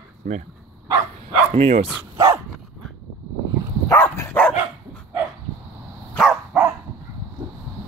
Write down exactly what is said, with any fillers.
Come here. Give me yours.